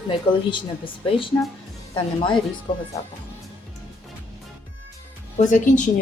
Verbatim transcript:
екологічно безпечна та немає різкого запаху. По закінченню